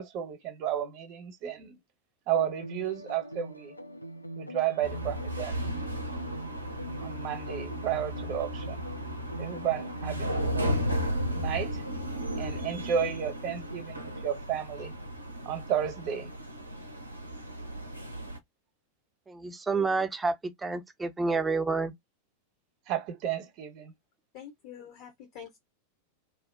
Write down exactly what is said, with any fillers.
so we can do our meetings and our reviews after we we drive by the property on Monday prior to the auction. Everybody have a good night and enjoy your Thanksgiving with your family on Thursday. Thank you so much. Happy Thanksgiving, everyone. Happy Thanksgiving. Thank you. Happy Thanksgiving.